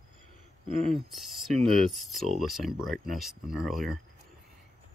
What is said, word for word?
It seems that it's still the same brightness than earlier.